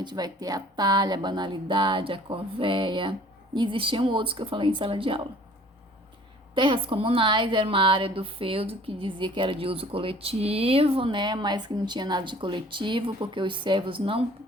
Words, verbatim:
A gente vai ter a talha, a banalidade, a corvéia. E existiam outros que eu falei em sala de aula. Terras comunais era uma área do feudo que dizia que era de uso coletivo, né? Mas que não tinha nada de coletivo, porque os servos não